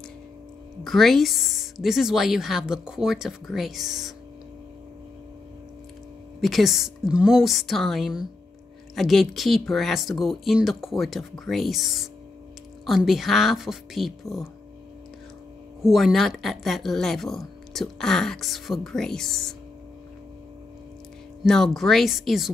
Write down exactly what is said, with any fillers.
Grace, this is why you have the court of grace. Because most time, a gatekeeper has to go in the court of grace on behalf of people who are not at that level to ask for grace. Now, grace is